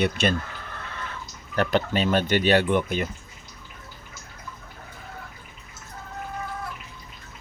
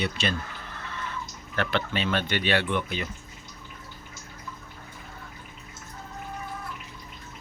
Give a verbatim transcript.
Dyan. Dapat may Madre de Agua kayo.